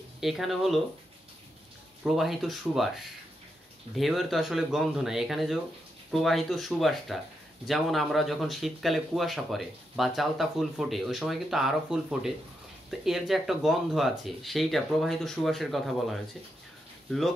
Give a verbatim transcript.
এখানে হলো প্রবাহিত সুবাস, ঢেউয়ের তো আসলে গন্ধ নাই, এখানে যে প্রবাহিত সুবাসটা, যেমন আমরা যখন শীতকালে কুয়াশা পড়ে বা চালতা ফুল ফোটে, ওই সময় কিন্তু আরও ফুল ফোটে, তো এর যে একটা গন্ধ আছে সেইটা প্রবাহিত সুবাসের কথা বলা হয়েছে।